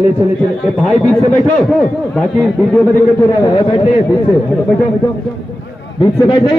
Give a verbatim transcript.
चले चले चले ए भाई बीच से बैठो, बाकी वीडियो में देखे थोड़ा बैठे बीच से बैठो, बीच से बैठ जाइए।